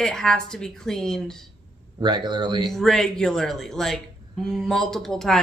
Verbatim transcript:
it has to be cleaned regularly. Regularly, like multiple times.